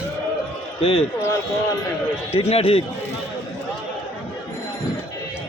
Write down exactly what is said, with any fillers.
ঠিক ঠিক না ঠিক?